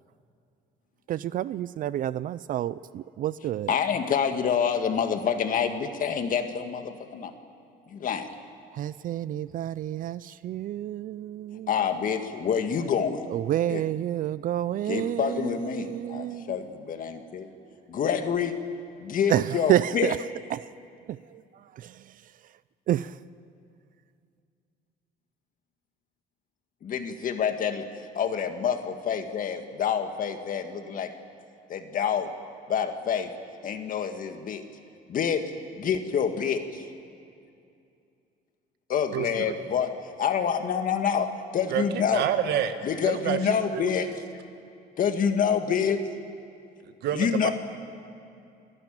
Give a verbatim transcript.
Because you come to Houston every other month, so what's good? I didn't call you the other motherfucking night, bitch. I ain't got no motherfucking number. You lying. Has anybody asked you? Ah, bitch, where you going? Where yeah. you going? Keep fucking with me. I'll show you, but I ain't fit. Gregory, get your bitch. Then you sit right there over that muffled face ass, dog face ass, looking like that dog by the face. Ain't know it's his bitch. Bitch, get your bitch. Ugly ass boy. I don't want, no, no, no. Because Girl, you know. Out of that. Because you know, bitch. Because you know, bitch. Girl, you know.